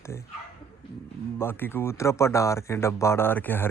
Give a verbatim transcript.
ਤੇ ਬਾਕੀ ਕਬੂਤਰ ਆਪਾਂ ਡਾਰ ਕੇ ਡੱਬਾ ਡਾਰ ਕੇ ਹਰ